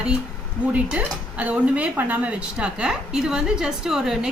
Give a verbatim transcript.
மாதிரி மூடிட்டு அதை ஒண்ணுமே பண்ணாம வச்சுட்டாக்க இது வந்து ஜஸ்ட் ஒரு